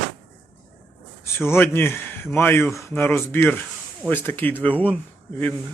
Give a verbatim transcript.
Сьогодні маю на розбір ось такий двигун. Він